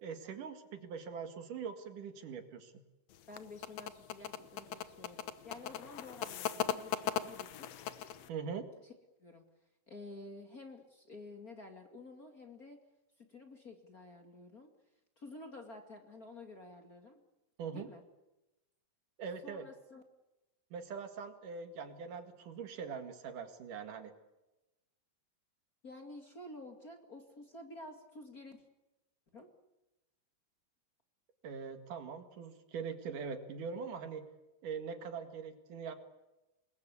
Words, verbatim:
E, seviyor musun peki beşamel sosunu yoksa biri için mi yapıyorsun? Ben beşamel sosu gerçekten çok seviyorum. Yani o zaman doğru hı şey yapıyorum. E, hem e, ne derler ununu hem de sütünü bu şekilde ayarlıyorum. Tuzunu da zaten hani ona göre ayarlarım. Hı hı. Değil mi? Evet Sonrası... evet. Mesela sen e, yani genelde tuzlu bir şeyler mi seversin yani hani? Yani şöyle olacak. O sosa biraz tuz gerekiyor. E, tamam tuz gerekir evet biliyorum ama hani e, ne kadar gerektiğini yap